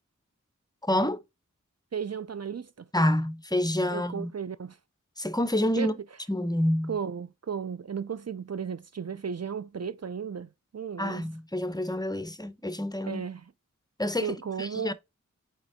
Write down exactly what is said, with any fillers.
Como? Feijão tá na lista? Tá, Eu como feijão. feijão. Você come feijão de noite, mulher. Como, como. Eu não consigo, por exemplo, se tiver feijão preto ainda. Hum, Ai, nossa. feijão preto é uma delícia. Eu te entendo. É, Eu sei que eu tem feijão como.